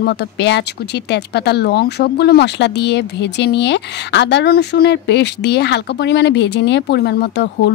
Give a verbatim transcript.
মতো পেঁয়াজ কুচি, তেজপাতা, লং সবগুলো মশলা দিয়ে ভেজে নিয়ে আদা রসুনের পেস্ট দিয়ে হালকা পরিমাণে ভেজে নিয়ে পরিমাণ মতো হলুদ